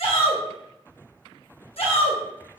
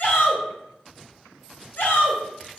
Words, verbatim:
No! No!